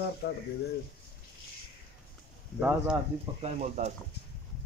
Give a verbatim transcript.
ਘੱਟ ਦੇ ਦੇ ਦਸ ਹਜ਼ਾਰ ਦੀ ਪੱਕਾ ਹੀ ਮੁੱਲ ਦੱਸ।